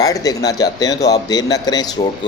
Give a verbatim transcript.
add देखना चाहते हैं तो आप देर न करें इस रोड को